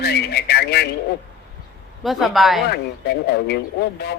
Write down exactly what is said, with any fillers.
อาการงานบ่สบายเป็นเขาอยู่โอ้บ่